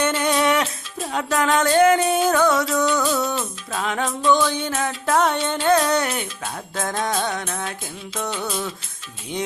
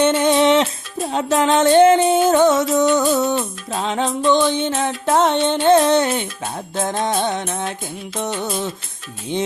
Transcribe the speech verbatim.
ప్రార్థన లేని రోజు ప్రాణం పోయినట్టాయనే ప్రార్థన నాకెంతో